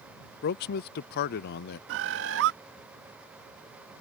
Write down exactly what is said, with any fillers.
Rokesmith departed on that.